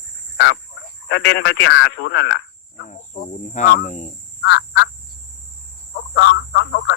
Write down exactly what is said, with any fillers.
ครับจะเด่นไปที่ห้าศูนย์นั่นแหละห้าศูนย์ห้าหนึ่งครับหกสองสองหก